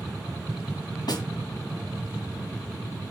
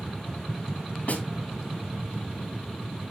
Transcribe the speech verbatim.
(no speech)